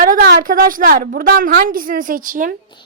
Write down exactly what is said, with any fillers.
arada arkadaşlar buradan hangisini seçeyim?